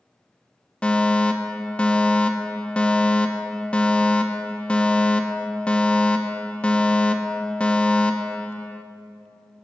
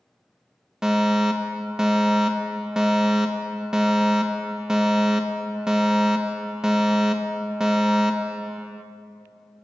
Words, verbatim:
(no speech)